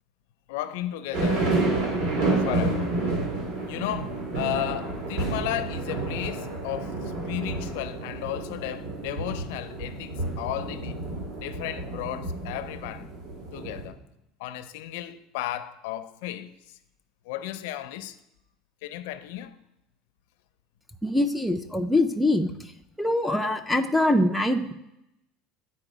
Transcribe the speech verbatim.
walking together forever. You know, uh, Tirumala is a place of spiritual and also de- devotional ethics, all the di- different brought everyone together on a single path of faith. What do you say on this? Can you continue? Yes, yes, obviously. You know, uh, as the night